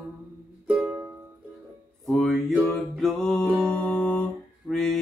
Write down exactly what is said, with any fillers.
for your glory.